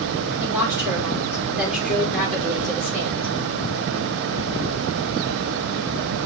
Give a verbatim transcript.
He watched her a moment, then strode rapidly into the stand.